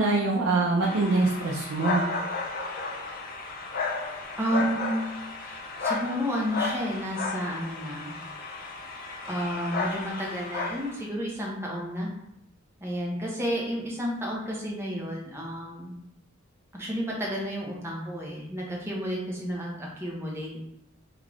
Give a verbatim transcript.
na yung uh, matinding stress mo? Um, siguro ano siya eh, nasa ano na, uh, medyo matagal na rin, siguro isang taon na. Ayan, kasi yung isang taon kasi na yun, um, actually matagal na yung utang ko eh. Nag-accumulate kasi nag-accumulate.